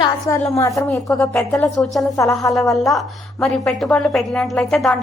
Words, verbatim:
రాశి వారిలో మాత్రం ఎక్కువగా పెద్దల సూచనల సలహాల వల్ల మరి పెట్టుబడులు పెట్టినట్లయితే దాంట్లో